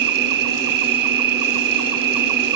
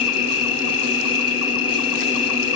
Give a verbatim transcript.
(no speech)